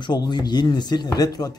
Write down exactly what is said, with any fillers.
olduğunuz gibi yeni nesil retro